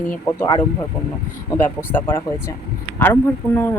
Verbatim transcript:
নিয়ে কত আড়ম্বরপূর্ণ ব্যবস্থা করা হয়েছে। আড়ম্বরপূর্ণ